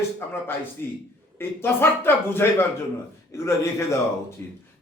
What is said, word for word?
আমরা পাইছি এই তফাৎটা বুঝাইবার জন্য এগুলো রেখে দেওয়া উচিত।